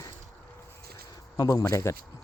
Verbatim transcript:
มาเบิ่งมาได้กัน